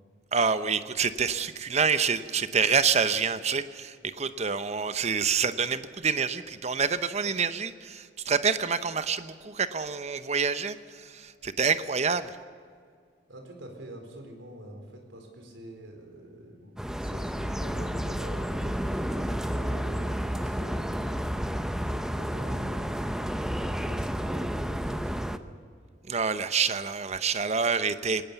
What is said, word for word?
Ah oui, écoute, c'était succulent et c'est- c'était rassasiant, tu sais. Écoute, euh, on, c'est- ça donnait beaucoup d'énergie, puis on avait besoin d'énergie. Tu te rappelles comment on marchait beaucoup quand on voyageait? C'était incroyable. Ah, tout à fait, absolument, ouais, en fait, parce que c'est euh, Ah, la chaleur, la chaleur était